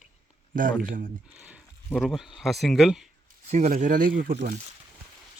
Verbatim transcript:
दहा दिवसामध्ये. बरोबर. हा सिंगल सिंगल आहे, जरा एक बी फुटवा नाही.